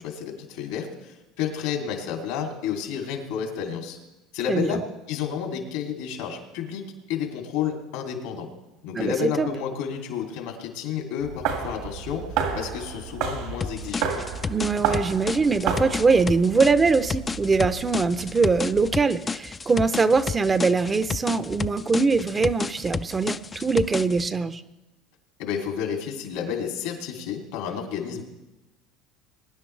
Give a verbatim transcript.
c'est la petite feuille verte, Fairtrade, Max Havelaar et aussi Rainforest Alliance. Ces labels-là, ils ont vraiment des cahiers des charges publics et des contrôles indépendants. Donc ah les bah labels un peu moins connus, tu vois, au trait marketing, eux, par contre, faire attention parce qu'ils sont souvent moins exigeants. Ouais, ouais, j'imagine, mais parfois, tu vois, il y a des nouveaux labels aussi, ou des versions un petit peu euh, locales. Comment savoir si un label récent ou moins connu est vraiment fiable, sans lire tous les cahiers des charges? Eh ben, il faut vérifier si le label est certifié par un organisme